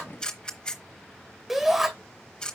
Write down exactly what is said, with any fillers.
(no speech)